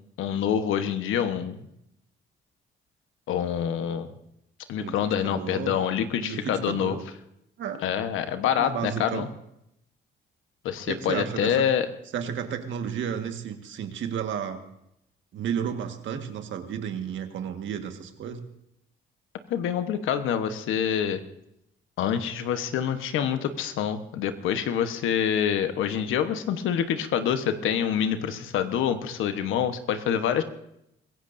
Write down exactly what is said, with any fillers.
um novo hoje em dia, um, um micro-ondas não, perdão, um Micro-ondas, liquidificador liquidificador. novo. É, É, é é barato, né, cara? basicão. O Você que que você pode acha dessa? até. Você acha que a tecnologia, nesse sentido, ela melhorou bastante nossa vida em, em economia dessas coisas? É bem complicado, né? Você. Antes você não tinha muita opção. Depois que você. Hoje em dia você não precisa de um liquidificador, você tem um mini processador, um processador de mão, você pode fazer várias